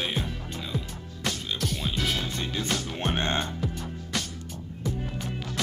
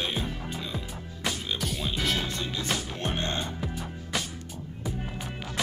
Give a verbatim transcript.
You know, whichever one you choose. See, this is the one I